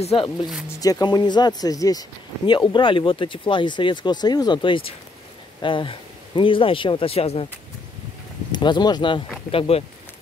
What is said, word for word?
Декоммунизация здесь не убрали вот эти флаги Советского Союза, то есть э, не знаю, с чем это связано. Возможно, как бы